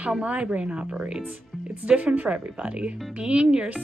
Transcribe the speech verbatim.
how my brain operates. It's different for everybody. Being yourself